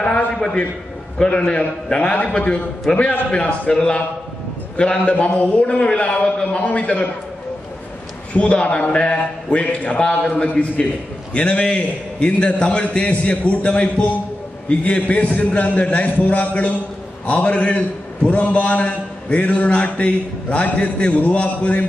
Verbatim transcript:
ජනාධිපති කරණය ජනාධිපති ක්‍රමයක් වෙනස් කරලා කරන්න මම ඕනම වෙලාවක මම විතර சூதாනම් නැහැ ඔය කතා කරන කිසි කෙනෙක්. எனவே இந்த தமிழ் தேசிய கூட்டமைப்பும் இங்கே பேசுகின்ற அந்த டயஸ்போராக்களும் அவர்கள் புறம்பான வேறொரு நாட்டை ராஜ்யத்தை உருவாக்குவதை